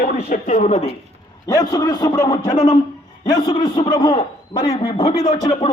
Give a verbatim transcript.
దేవుని శక్తి ఉన్నది. యేసుక్రీస్తు ప్రభు జననం, యేసుక్రీస్తు ప్రభు మరి భూమి మీద వచ్చినప్పుడు